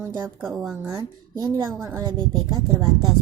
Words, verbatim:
tanggung jawab keuangan yang dilakukan oleh B P K terbatas.